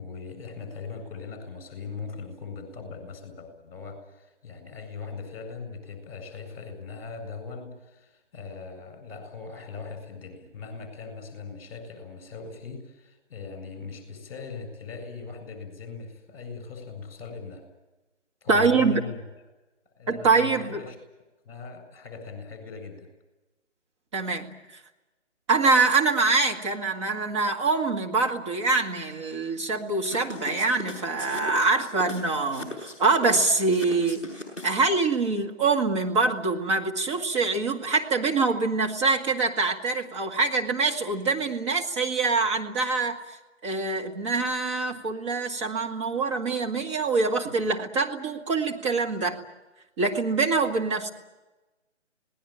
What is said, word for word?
واحنا تقريبا كلنا كمصريين ممكن نكون بنطبق المثل ده، ان هو يعني اي واحده فعلا بتبقى شايفه ابنها دون آه لا هو احلى واحد في الدنيا مهما كان مثلا مشاكل او مساوئ فيه. يعني مش بالسهل انك تلاقي واحده بتذم في اي خصله من خصال ابنها، فهو طيب دون انما طيب ابنها شايفها حاجه تانية، حاجه كبيره جدا. تمام. انا انا معاك، انا انا انا ام برضو يعني الشاب وشابه يعني، فعارفه انه اه بس هل الام برضو ما بتشوفش عيوب حتى بينها وبين نفسها كده تعترف او حاجه؟ ده ماشي قدام الناس هي عندها آه، ابنها فله سماء منوره مية مية ويا بخت اللي هتاخده وكل الكلام ده، لكن بينها وبين نفسها